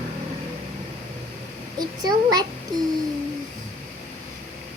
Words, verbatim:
It's so wetty.